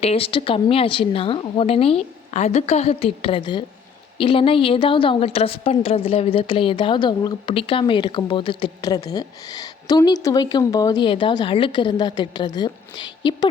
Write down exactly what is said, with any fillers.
taste கம்மியாச்சுன்னா உடனே அதுக்காக திட்டுறது, இல்லைன்னா ஏதாவது அவங்க ட்ரெஸ் பண்ணுறதுல விதத்தில் ஏதாவது அவங்களுக்கு பிடிக்காமல் இருக்கும்போது திட்டுறது, துணி துவைக்கும் போது ஏதாவது அழுக்கு இருந்தால் திட்டுறது, இப்படி